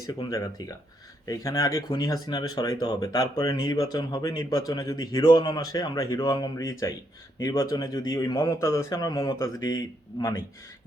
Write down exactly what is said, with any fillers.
কোন জায়গা থেকে? এইখানে আগে খুনি হাসিনারে সরাইতে হবে, তারপরে নির্বাচন হবে। নির্বাচনে যদি হিরো আলম আসে আমরা হিরো আলমরই চাই, নির্বাচনে যদি ওই মমতাজ আসে আমরা মমতাজরই মানি।